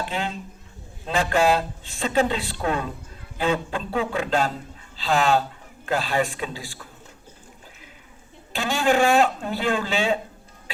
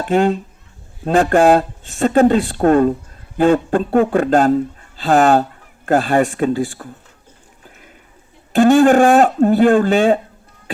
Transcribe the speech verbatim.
naka secondary school yo pengkukerdan ha ke high secondary school. Kini wara miyaw le